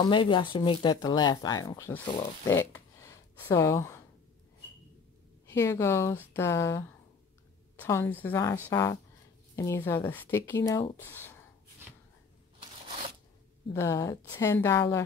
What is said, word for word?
Maybe I should make that the last item because it's a little thick. So here goes the Tony's Design Shop. And these are the sticky notes. The ten dollar